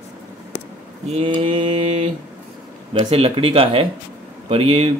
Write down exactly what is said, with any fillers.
ये वैसे लकड़ी का है पर ये